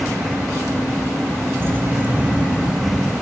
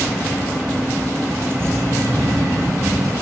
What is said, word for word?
(no speech)